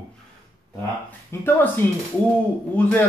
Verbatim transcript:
Tá? Então, assim, o, o